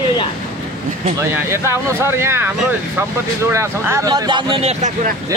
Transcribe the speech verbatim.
ल यहाँ यता आउनु सर यहाँ हाम्रो सम्पत्ति जोडेका छौँ। म जान्दिनँ यस्ता कुरा।